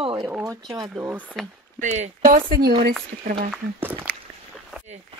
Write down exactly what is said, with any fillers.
ocho a doce. Sí. Dos señores que trabajan. Sí.